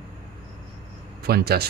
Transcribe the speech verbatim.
পঞ্চাশ